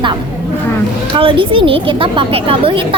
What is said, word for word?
hitam. Hmm. Kalau di sini kita pakai kabel hitam.